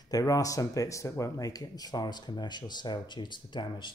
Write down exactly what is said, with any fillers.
There are some bits that won't make it as far as commercial sale due to the damage